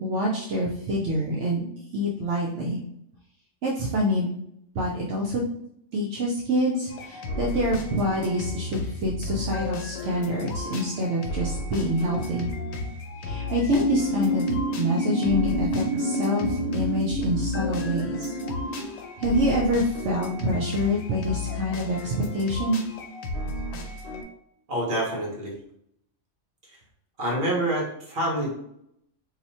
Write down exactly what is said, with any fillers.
watch their figure and eat lightly. It's funny, but it also teaches kids that their bodies should fit societal standards instead of just being healthy. I think this kind of messaging can affect self image in subtle ways. Have you ever felt pressured by this kind of expectation? Oh, definitely. I remember at family